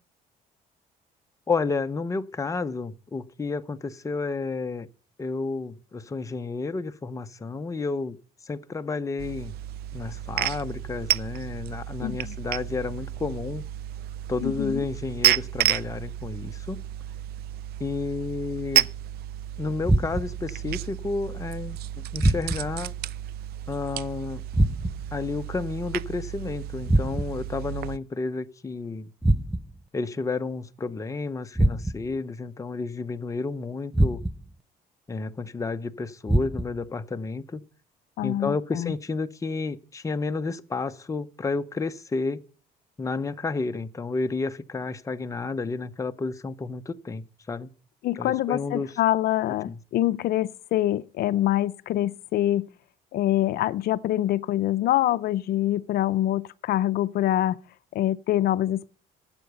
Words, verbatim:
Olha, no meu caso, o que aconteceu é, eu eu sou engenheiro de formação e eu sempre trabalhei nas fábricas, né, na na minha Uhum, cidade era muito comum todos os uhum, engenheiros trabalharem com isso. E no meu caso específico é enxergar, hã, ali o caminho do crescimento. Então eu estava numa empresa que eles tiveram uns problemas financeiros, então eles diminuíram muito, eh, a quantidade de pessoas no meu departamento. Então ah, eu fui tá. sentindo que tinha menos espaço para eu crescer na minha carreira, então eu iria ficar estagnado ali naquela posição por muito tempo, sabe. E Então esse quando foi um você dos fala motivos. em crescer, é mais crescer, eh, a de aprender coisas novas, de ir para um outro cargo para, eh, ter novas